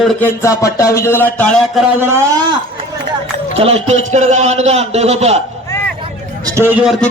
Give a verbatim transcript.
दोडकेंचा पट्टा विजय झाला, टाळ्या करा जरा. चला स्टेज कडे जाऊ अनुदान दोघं स्टेज वरती.